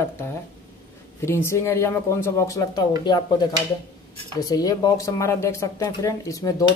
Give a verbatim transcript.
लगता है। Finishing area में कौन सा बॉक्स लगता है वो भी आपको दिखा दें। जैसे ये बॉक्स हमारा देख सकते हैं फ्रेंड, इसमें दो